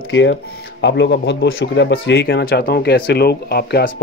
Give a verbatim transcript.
किया। आप लोगों का बहुत बहुत शुक्रिया। बस यही कहना चाहता हूँ कि ऐसे लोग आपके आसपास